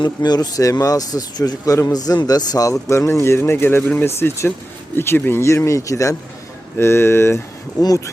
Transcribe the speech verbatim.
Unutmuyoruz, S M A hastası çocuklarımızın da sağlıklarının yerine gelebilmesi için iki bin yirmi ikiden e, umut